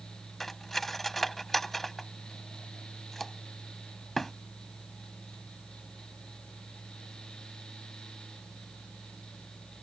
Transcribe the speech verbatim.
(no speech)